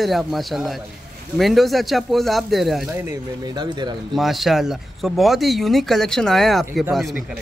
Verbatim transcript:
रहे आप माशाल्लाह। मेंढों से अच्छा पोज आप दे रहे हैं? नहीं नहीं, मैं मेंढा भी दे रहा हूं माशाल्लाह। सो बहुत ही यूनिक कलेक्शन आया है आपके पास में।